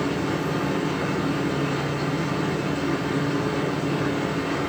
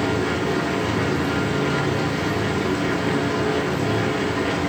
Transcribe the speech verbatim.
(no speech)